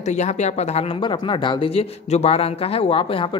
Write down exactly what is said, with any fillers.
तो यहाँ पे आप आधार नंबर अपना डाल दीजिए, जो बारह अंक का है वो आप यहाँ पर